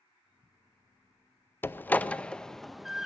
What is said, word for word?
(no speech)